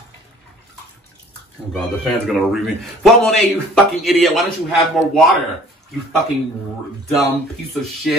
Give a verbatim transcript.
Oh God, the fan's gonna read me. Well, Monet, you fucking idiot. Why don't you have more water? You fucking dumb piece of shit.